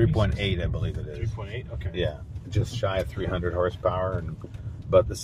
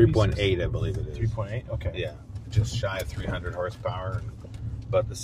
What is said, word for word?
three point eight, I believe it is. three point eight, okay. Yeah, just shy of three hundred horsepower and about the